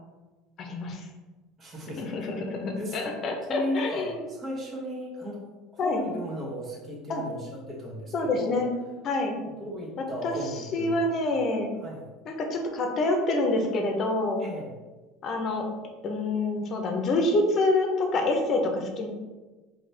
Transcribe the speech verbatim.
あります。ちなみになんか、最初に韓国はい。コンビ読むのがお好きっていうふうあ、におっしゃってたんですそうけど、ですね。はい。どういったコンビっていう私はのを、ね、はい。なんかちょっと偏ってるんですけれど、ええ。あの、うーん、そうだな、随筆とかエッセイとか好き